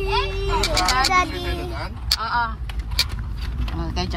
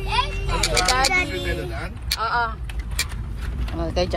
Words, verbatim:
Daddy. Oo. Oh, kay